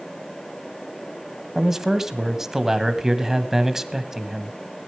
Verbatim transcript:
From his first words the latter appeared to have been expecting him.